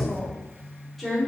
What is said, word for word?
soul. Journey